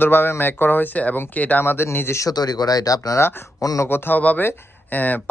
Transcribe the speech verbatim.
সুন্দরভাবে মেক করা হয়েছে এবং কি এটা আমাদের নিজস্ব তৈরি করা, এটা আপনারা অন্য কোথাও ভাবে